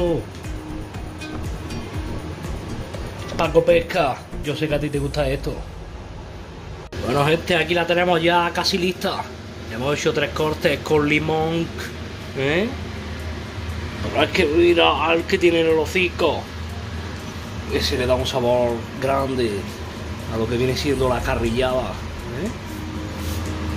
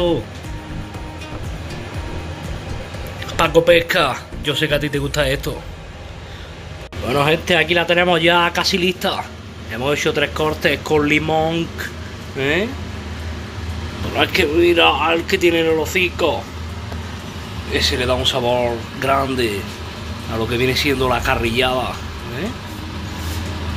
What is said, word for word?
Paco Pesca, yo sé que a ti te gusta esto. Bueno, gente, aquí la tenemos ya casi lista. Hemos hecho tres cortes con limón, ¿eh? Pero es que mira al que tiene el hocico. Ese le da un sabor grande a lo que viene siendo la carrillada, ¿eh?